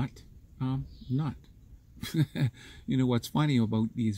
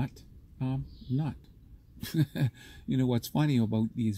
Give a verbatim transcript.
um, not. You know what's funny about these